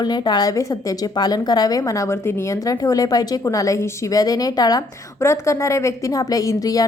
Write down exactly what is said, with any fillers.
बोलणे टाळावे, सत्याचे पालन करावे, मनावरती नियंत्रण ठेवले पाहिजे, कुणालाही शिव्या देणे टाळा. व्रत करणाऱ्या व्यक्तीने आपल्या इंद्रियांना